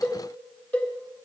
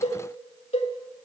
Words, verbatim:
(no speech)